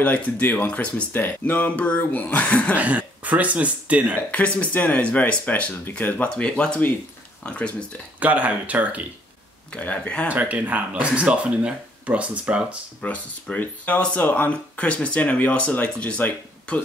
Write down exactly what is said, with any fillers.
we like to do on Christmas Day. Number one. Christmas dinner. Christmas dinner is very special because what do we what do we eat on Christmas Day? Gotta have your turkey. Gotta have your ham. Turkey and ham, like some stuffing in there. Brussels sprouts. Brussels sprouts. Also on Christmas dinner we also like to just like